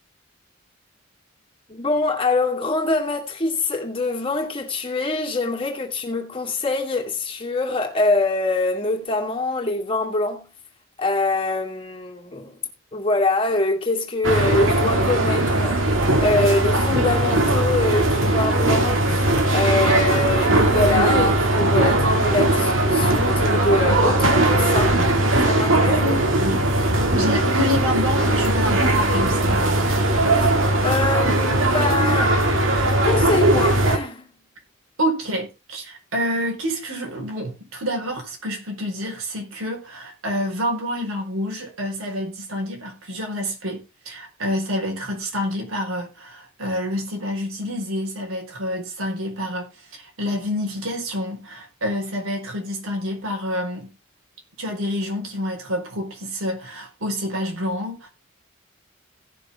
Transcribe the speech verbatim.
Bon, alors, grande amatrice de vin que tu es, j'aimerais que tu me conseilles sur euh, notamment les vins blancs. Euh, voilà, euh, qu'est-ce que euh, je dois connaître, euh, les fondamentaux euh, du vin blanc. Euh, et voilà, et puis voilà, tourner la discussion autour de, autour de ça. Ça m'intéresserait. J'ai que les vins blancs, je suis un peu aussi. Euh, ben, conseille-moi. Ok. Euh, qu'est-ce que je... Bon, tout d'abord, ce que je peux te dire, c'est que euh, vin blanc et vin rouge, euh, ça va être distingué par plusieurs aspects. Euh, ça va être distingué par euh, euh, le cépage utilisé, ça va être euh, distingué par euh, la vinification, euh, ça va être distingué par... euh, tu as des régions qui vont être propices euh, au cépage blanc,